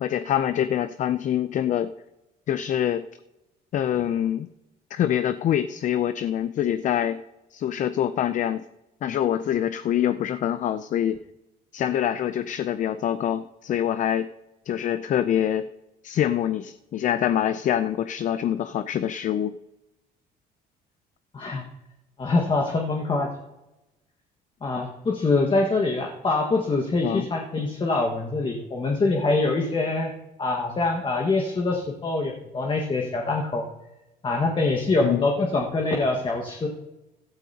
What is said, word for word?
而且他们这边的餐厅真的就是嗯特别的贵，所以我只能自己在宿舍做饭这样子。但是我自己的厨艺又不是很好，所以相对来说就吃的比较糟糕，所以我还就是特别羡慕你你现在在马来西亚能够吃到这么多好吃的食物。啊，沙村文化啊，不止在这里啊，啊，不止可以去嗯餐厅吃了，我们这里，我们这里还有一些啊，像啊夜市的时候有很多那些小档口啊，那边也是有很多各种各类的小吃